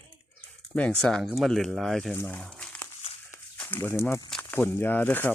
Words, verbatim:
แม่งสร้างขึ้นมาเล่นลายแทนนอบนนี้มาผลยาด้วยครับ